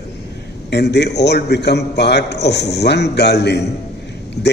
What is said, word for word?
and they all become part of one garland